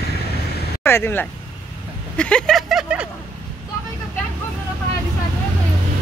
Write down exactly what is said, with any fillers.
तिमीलाई